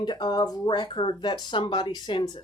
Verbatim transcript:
of record that somebody sends us.